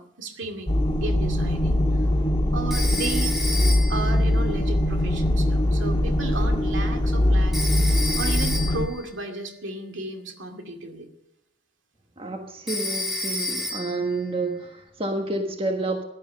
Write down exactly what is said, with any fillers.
streaming, game designing, or they are you know legit professions now. So people earn lakhs of lakhs or even crores by just playing games competitively. Absolutely. And uh, some kids develop